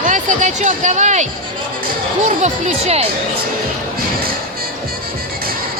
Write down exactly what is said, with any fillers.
Да, Садачок, давай. Турбо включай.